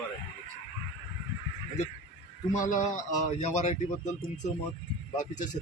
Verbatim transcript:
म्हणजे तुम्हाला या व्हरायटी बद्दल तुमचं मत बाकीच्या